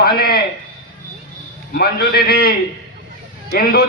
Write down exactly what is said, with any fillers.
मंजू दीदी, इंदू